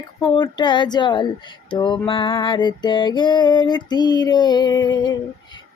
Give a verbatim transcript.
ফোঁটা জল তোমার ত্যাগের তীরে।